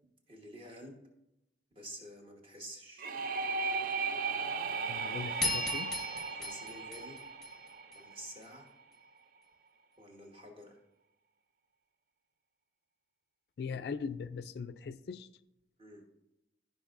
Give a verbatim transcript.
اللي ليها قلب بس ما بتحسش، الإنسان الغالي ولا الساعة ولا الحجر؟ ليها قلب بس ما تحسش. مم.